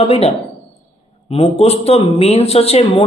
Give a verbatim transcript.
হবে না। মুখস্থ মিন্স হচ্ছে